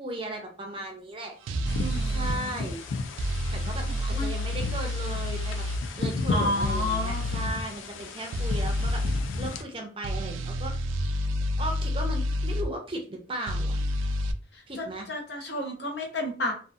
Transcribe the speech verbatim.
คุยอะไรแบบประมาณนี้แหละใช่แต่ก็แบบอาจจะยังไม่ได้เกินเลยไปแบบเลยถูกอะไรอย่างเงี้ยใช่มันจะเป็นแค่คุยแล้วก็แบบเลิกคุยกันไปอะไรแล้วก็อ้อคิดว่ามันไม่รู้ว่าผิดหรือเปล่าผิดไหมจะจะชมก็ไม่เต็มปาก